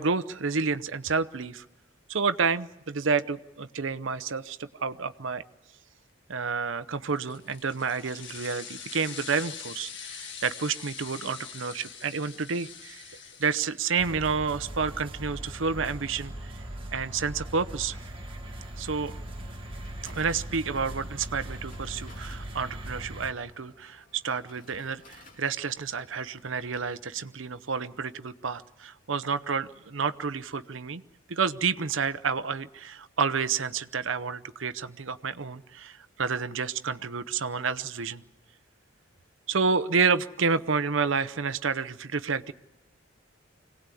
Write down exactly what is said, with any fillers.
growth, resilience, and self belief. So, over time, the desire to uh, challenge myself, step out of my uh, comfort zone, and turn my ideas into reality became the driving force that pushed me toward entrepreneurship. And even today, that s- same you know spark continues to fuel my ambition and sense of purpose. So, when I speak about what inspired me to pursue entrepreneurship, I like to start with the inner restlessness I felt when I realized that simply you know following predictable path was not tru- not truly fulfilling me. Because deep inside, I, I always sensed that I wanted to create something of my own rather than just contribute to someone else's vision. So there came a point in my life when I started ref- reflecting